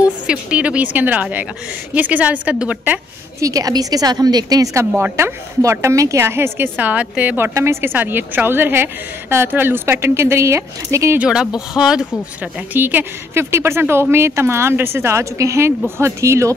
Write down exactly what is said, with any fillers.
Fifty rupees के अंदर आ जाएगा। ये इसके साथ इसका दुपट्टा है, ठीक है। अभी इसके साथ हम देखते हैं इसका बॉटम। बॉटम में क्या है इसके साथ, बॉटम में इसके साथ ये ट्राउज़र है, थोड़ा लूज़ पैटर्न के अंदर ही है, लेकिन ये जोड़ा बहुत खूबसूरत है, ठीक है। फिफ्टी परसेंट ऑफ में तमाम ड्रेसेस आ चुके हैं, बहुत ही लो